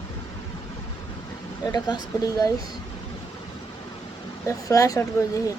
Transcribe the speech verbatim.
এটা কাজ করি গাইস, ফ্ল্যাশ আউট করে দিই।